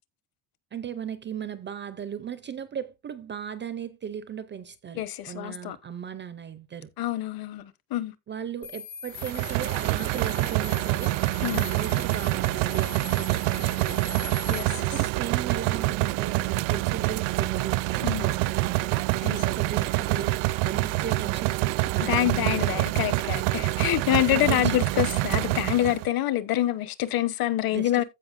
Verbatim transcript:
అంటే మనకి మన బాధలు మనకి చిన్నప్పుడు ఎప్పుడు బాధ అనేది తెలియకుండా పెంచుతారు. యెస్. యెస్. మన వాస్తవం. అమ్మా, నాన్న ఇద్దరు. అవునవునవును. హ్మ్. వాళ్ళు ఎప్పటికైనా సరే ఆకలేస్తేనే సరే నాకు హ్మ్. జ్యూస్ కావాలి అని తినమని చెప్తారు. యెస్. యెస్. అప్పుడు సేమ్ ఎలా ఉంటుందంటే వాళ్ళకి తెలిసిందో తెలీదో హ్మ్. అది ఒక డ్రింక్ ఇప్పుడు వెడ్నెస్‌డే ఫంక్షన్ ఉందనుకోండి ప్యాంట్ ప్యాంట్ కరెక్ట్. కరెక్ట్. నువ్వంటుంటే నాకు గుర్తొస్తుంది. అది ప్యాంట్ కడితేనే వాళ్ళిద్దరు ఇంక బెస్ట్ ఫ్రెండ్స్ అన్న రేంజ్‌లో బెస్ట్